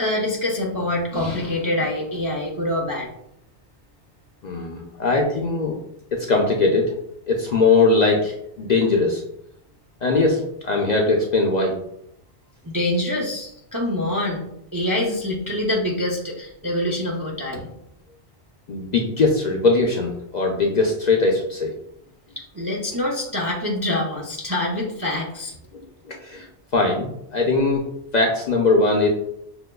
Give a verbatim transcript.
uh, discuss about complicated I- A I, good or bad. Hmm. I think it's complicated. It's more like dangerous. And yes, I'm here to explain why. Dangerous? Come on. A I is literally the biggest revolution of our time. Biggest revolution or biggest threat, I should say. Let's not start with drama, start with facts. Fine. I think facts number one is